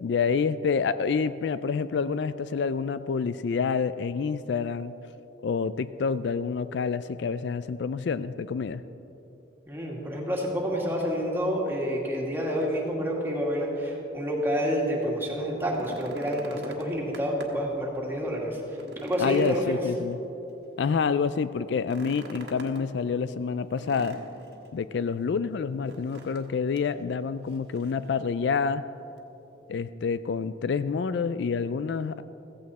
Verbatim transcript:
De ahí, este, a- y mira, por ejemplo, alguna vez te sale alguna publicidad en Instagram o TikTok de algún local, así que a veces hacen promociones de comida. Mm, por ejemplo, hace poco me estaba saliendo eh, que el día de hoy mismo creo que iba a haber un local de promociones de tacos. Creo que eran los tacos ilimitados que puedas comer por diez dólares. Algo Ah, así, ¿lo ya, sí, sí, conoces? sí. Ajá, algo así, porque a mí, en cambio, me salió la semana pasada de que los lunes o los martes, no me acuerdo qué día, daban como que una parrillada, este, con tres moros y algunas.